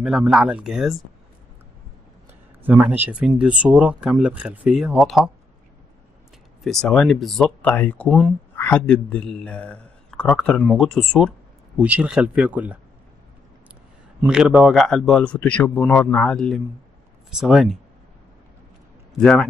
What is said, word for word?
نعملها من على الجهاز. زي ما احنا شايفين دي صورة كاملة بخلفية واضحة، في ثواني بالظبط هيكون حدد الكاركتر الموجود في الصورة ويشيل الخلفية كلها من غير بقى وجع قلب ولا فوتوشوب ونقعد نعلم، في ثواني زي ما احنا